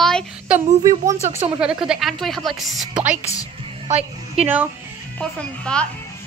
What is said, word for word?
The movie ones look so much better because they actually have like spikes, like, you know, apart from that.